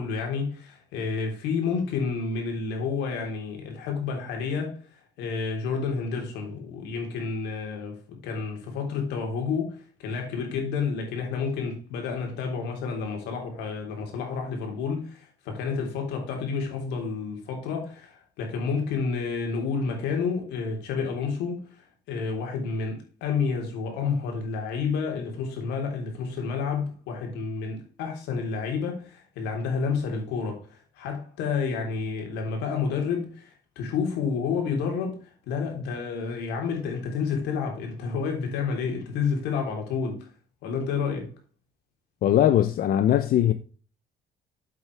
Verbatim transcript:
يعني آه، في ممكن من اللي هو يعني الحقبة الحالية آه، جوردان هندرسون، ويمكن آه، كان في فترة توهجه كان لاعب كبير جدا، لكن احنا ممكن بدأنا نتابعه مثلا لما صلاح وح- لما صلاح راح ليفربول، فكانت الفترة بتاعته دي مش أفضل فترة. لكن ممكن آه، نقول مكانه آه، تشابي ألونسو، آه، واحد من أميز وأمهر اللعيبة اللي في نص الملعب اللي في نص الملعب واحد من أحسن اللعيبة اللي عندها لمسة للكورة. حتى يعني لما بقى مدرب تشوفه وهو بيدرب، لا لا ده يا عم انت انت تنزل تلعب، انت واقف بتعمل ايه؟ انت تنزل تلعب على طول. ولا انت ايه رأيك؟ والله بص انا عن نفسي